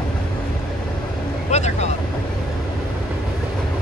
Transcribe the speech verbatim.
What they're called.